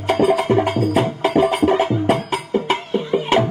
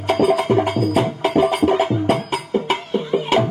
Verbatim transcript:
(no speech)